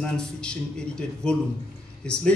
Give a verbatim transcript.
non-fiction edited volume. His